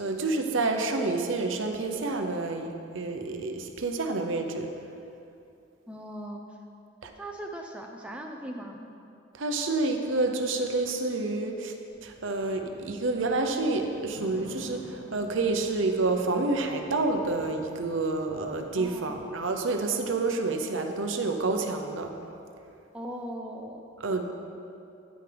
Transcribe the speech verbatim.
呃，就是在生理线上偏下的呃偏下的位置。哦，它是个啥啥样的地方？它是一个就是类似于呃一个原来是属于就是呃可以是一个防御海盗的一个呃地方，然后所以它四周都是围起来的，都是有高墙的。哦。呃。